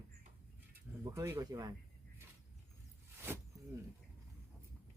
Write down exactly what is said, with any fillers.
บ่เคยก็สิว่าอืม